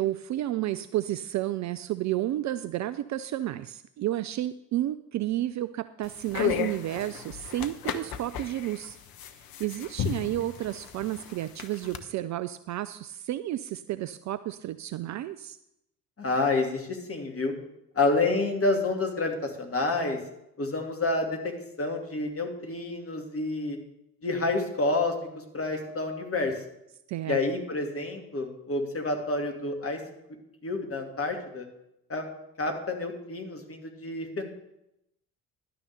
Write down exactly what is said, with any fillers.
Eu fui a uma exposição, né, sobre ondas gravitacionais e eu achei incrível captar sinais do universo sem telescópios de luz. Existem aí outras formas criativas de observar o espaço sem esses telescópios tradicionais? Ah, existe sim, viu? Além das ondas gravitacionais, usamos a detecção de neutrinos e de raios cósmicos para estudar o universo. E aí, Certo. por exemplo, o observatório do Ice Cube na Antártida ca- capta neutrinos vindo de